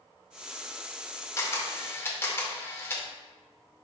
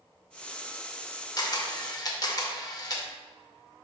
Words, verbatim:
(no speech)